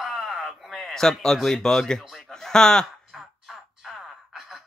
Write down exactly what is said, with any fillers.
Oh, man. What's up, ugly bug? Ha!